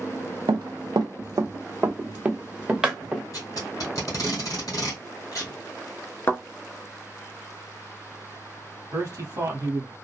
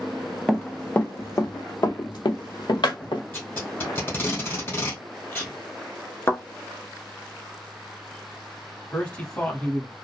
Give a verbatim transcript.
First he thought he would